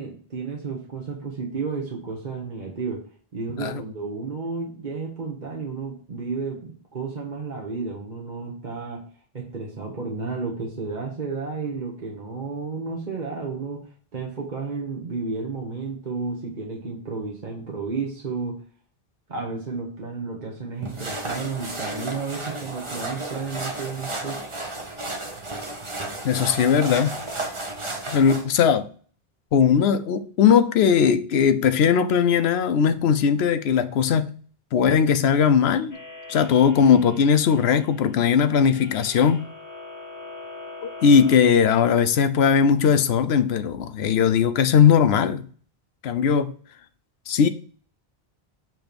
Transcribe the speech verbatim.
tiene sus cosas positivas y sus cosas negativas. Y digo que Claro, cuando uno ya es espontáneo, uno vive, goza más la vida, uno no está estresado por nada, lo que se da, se da y lo que no, no se da, uno está enfocado en vivir el momento, si tiene que improvisar, improviso. A veces los planes lo que hacen es estresarnos y también a veces que los planes salen no que eso sí es verdad. Pero, o sea, con una- u- uno que, que prefiere no planear nada, uno es consciente de que las cosas pueden que salgan mal. O sea, todo como todo tiene su riesgo porque no hay una planificación y que a, a veces puede haber mucho desorden, pero eh, yo digo que eso es normal. En cambio, sí.